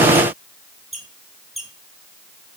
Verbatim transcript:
(no speech)